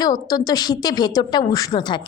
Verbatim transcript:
অত্যন্ত শীতে ভেতরটা উষ্ণ থাকে।